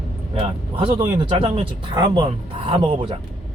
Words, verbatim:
야, 화서동에 있는 짜장면집 다 한번 다 먹어보자.